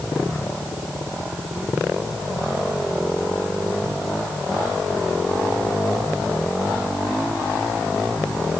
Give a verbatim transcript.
(no speech)